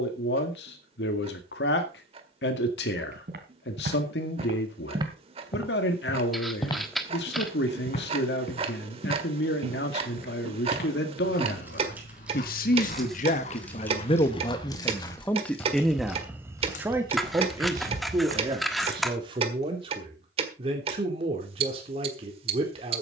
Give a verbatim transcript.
At once there was a crack and a tear, and something gave way. But about an hour later the slippery thing slid out again at the mere announcement by a rooster that dawn had arrived. He seized the jacket by the middle button and pumped it in and out, trying to pump in some cool air. So from one twig, then two more just like it whipped out